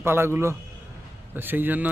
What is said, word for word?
পালাগুলো, সেই জন্য